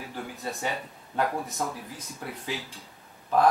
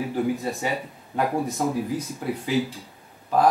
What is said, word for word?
de dois mil e dezessete na condição de vice-prefeito.